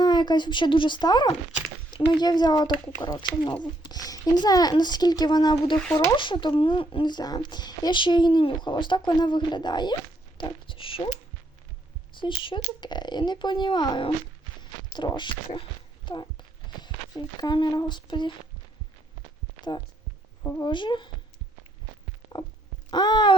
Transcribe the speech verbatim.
Вона якась взагалі дуже стара. Ну, я взяла таку, коротше, нову. Я не знаю, наскільки вона буде хороша, тому не знаю. Я ще її не нюхала. Ось так вона виглядає. Так, це що? Це що таке? Я не розумію. Трошки. Так. І камера, господи. Так. О, боже. А,